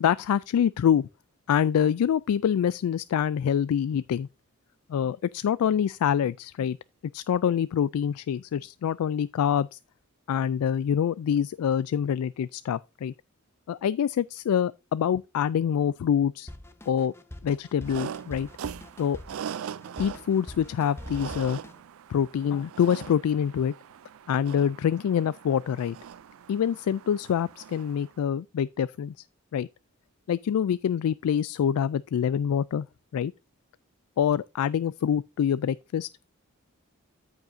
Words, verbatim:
That's actually true. And uh, you know, people misunderstand healthy eating. Uh, it's not only salads, right? It's not only protein shakes. It's not only carbs and uh, you know these uh, gym related stuff, right? Uh, I guess it's uh, about adding more fruits or vegetable, right? So eat foods which have these uh, protein, too much protein into it, and uh, drinking enough water, right? Even simple swaps can make a big difference, right? Like, you know, we can replace soda with lemon water, right? Or adding a fruit to your breakfast.